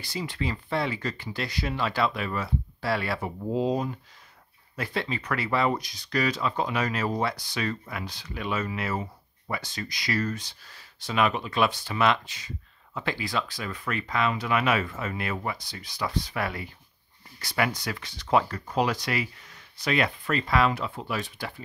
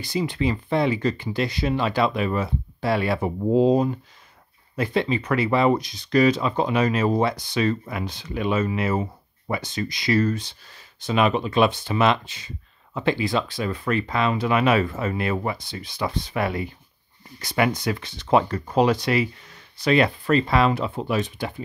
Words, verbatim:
They seem to be in fairly good condition. I doubt they were barely ever worn. They fit me pretty well, which is good. I've got an O'Neill wetsuit and little O'Neill wetsuit shoes. So now I've got the gloves to match. I picked these up because they were three pounds, and I know O'Neill wetsuit stuff's fairly expensive because it's quite good quality. So yeah, for three pounds, I thought those were definitely